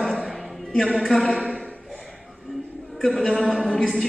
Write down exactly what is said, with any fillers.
yang kami kepada Bapak Mulis